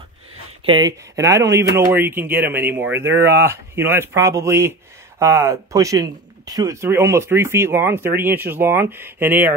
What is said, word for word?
Okay, and I don't even know where you can get them anymore. They're, uh, you know, that's probably uh, pushing two, three, almost three feet long, thirty inches long, and they are